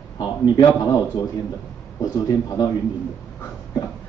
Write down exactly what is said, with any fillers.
好，你不要跑到我昨天的，我昨天跑到云林的。